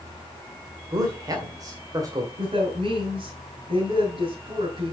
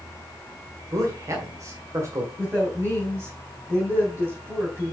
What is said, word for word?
Good heavens. First goal. Without means, they lived as poor people.